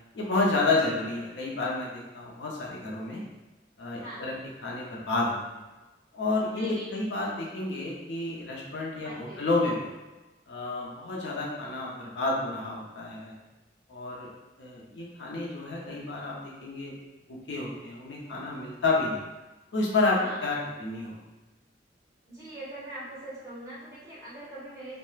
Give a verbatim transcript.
ये बहुत ज़्यादा ज़रूरी है। कई बार मैं देखता हूँ बहुत सारे घरों में अ, इस हाँ। तरह के खाने बर्बाद होते हैं। और ये जी। कई बार देखेंगे कि रेस्टोरेंट या हाँ जी। होटलों में भी अ, बहुत ज़्यादा खाना बर्बाद हो रहा होता है और अ, ये खाने जो है कई बार आप देखेंगे भूखे होते हैं, उन्हें खाना मिलता भी नहीं। तो इस पर आपकी हाँ। क्या टिप्पणी होगी? जी, अगर मैं आपको सच कहूँ ना तो देखिए अगर कभी मेरे